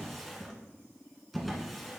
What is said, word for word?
(no speech)